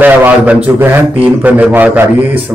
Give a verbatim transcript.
आवाज बन चुके हैं। तीन पर निर्माण कार्य इस